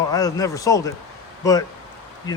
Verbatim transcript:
I have never sold it, but